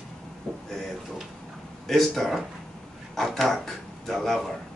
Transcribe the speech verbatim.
えーと、エスター attack the lover